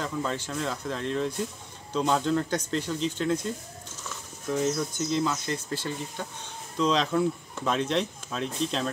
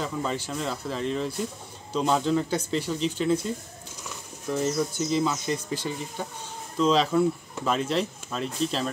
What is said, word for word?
এখন বাড়ির সামনে রাস্তায় দাঁড়িয়ে রয়েছি। তো মার জন্য একটা স্পেশাল গিফট এনেছি। তো এই হচ্ছে কি মাসের স্পেশাল গিফটটা। তো এখন বাড়ি যাই, বাড়ি গিয়ে ক্যামেরা